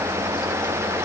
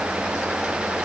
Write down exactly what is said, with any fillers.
(no speech)